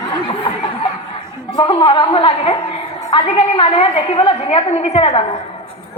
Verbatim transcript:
বৰ মৰমো লাগে। আজিকালি মানুহে দেখিবলৈ ধুনীয়াটো নিবিচাৰে জানো?